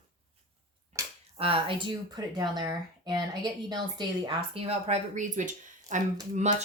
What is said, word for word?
uh, I do put it down there, and I get emails daily asking about private reads, which I'm much